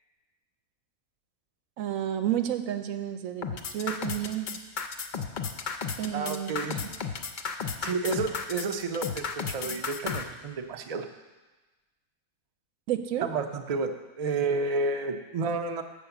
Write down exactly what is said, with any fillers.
Ah, muchas canciones de David Guetta. Ah, ok. Eh, Sí, eso, eso sí lo he escuchado y de hecho me gustan demasiado. ¿The Están Cure? bastante buenos. Eh, no, no, no.